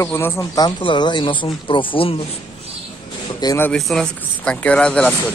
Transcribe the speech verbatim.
Pues no son tantos, la verdad, y no son profundos. Porque hay unas, visto unas que están quebradas de las orillas.